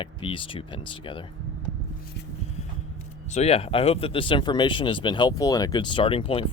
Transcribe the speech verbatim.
these two pins together. So yeah, I hope that this information has been helpful and a good starting point